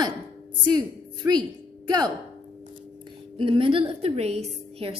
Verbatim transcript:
One, two, three, go! In the middle of the race, here's